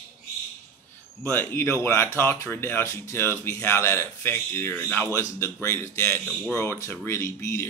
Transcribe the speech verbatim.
But, you know, when I talk to her now, she tells me how that affected her. And I wasn't the greatest dad in the world to really be